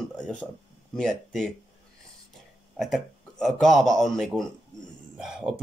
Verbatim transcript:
jos miettii, että kaava on, niin kuin, on